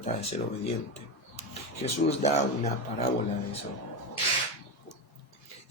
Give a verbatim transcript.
de ser obediente. Jesús da una parábola de eso.